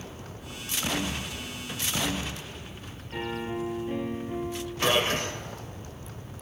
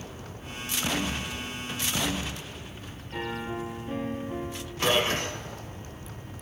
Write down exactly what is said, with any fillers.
Roger.